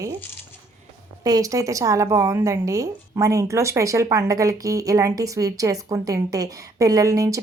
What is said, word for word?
Taste అయితే చాలా బాగుందండి. మన ఇంట్లో స్పెషల్ పండగలకి ఇలాంటి స్వీట్ చేసుకుని తింటే పిల్లల నుంచి